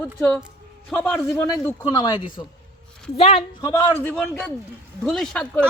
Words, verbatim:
বুঝছো, সবার জীবনে দুঃখ নামায় দিছো, জান সবার জীবনকে ধুলিসাৎ করে